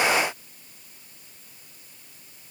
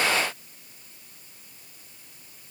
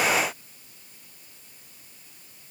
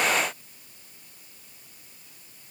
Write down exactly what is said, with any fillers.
(no speech)